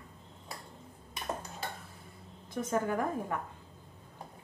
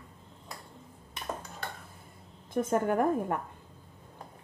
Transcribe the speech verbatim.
చూసారు కదా ఇలా